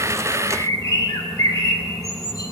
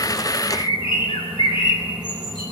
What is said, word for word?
(no speech)